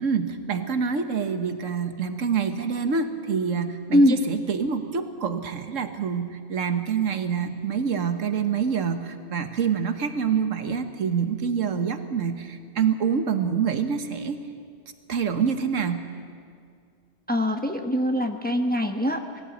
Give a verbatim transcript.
Ừm, bạn có nói về việc, à, làm ca ngày ca đêm á, thì, à, bạn chia Ừm. sẻ kỹ một chút cụ thể là thường làm ca ngày là mấy giờ, ca đêm mấy giờ? Và khi mà nó khác nhau như vậy á, thì những cái giờ giấc mà ăn uống và ngủ nghỉ nó sẽ thay đổi như thế nào? Ờ, ví dụ như làm ca ngày á